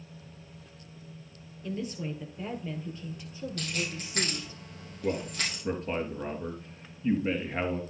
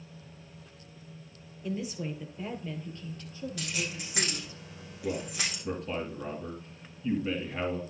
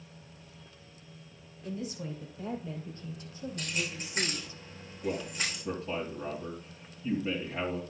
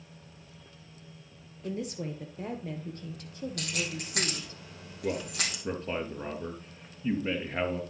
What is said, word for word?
In this way, the bad men who came to kill him were reprieved. "Well," replied the robber, "you may, however,